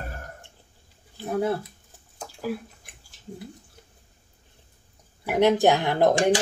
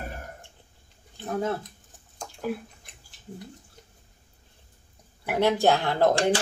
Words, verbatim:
Ngon không? Anh em chả Hà Nội đây.